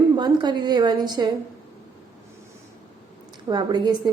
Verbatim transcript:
બંધ કરી દેવાની છે. હવે આપણે ગેસની